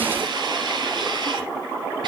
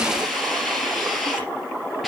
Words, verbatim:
(no speech)